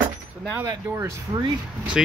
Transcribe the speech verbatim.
So now that door is free. So